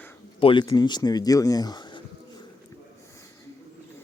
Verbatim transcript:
поліклінічне відділення.